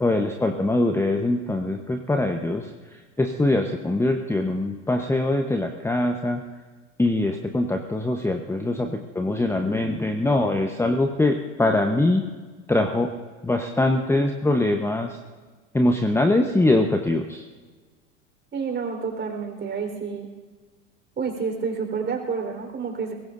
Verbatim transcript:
todavía les falta madurez, entonces pues para ellos estudiar se convirtió en un paseo desde la casa y este contacto social pues los afectó emocionalmente. No, es algo que para mí trajo bastantes problemas emocionales y educativos. Sí, no, totalmente, ahí sí. Uy, sí, estoy súper de acuerdo, ¿no? Como que se